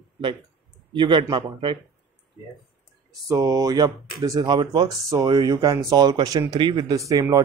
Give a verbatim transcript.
Like, you get my point, right? Yes. So, yep, this is how it works. So you can solve question three with the same logic.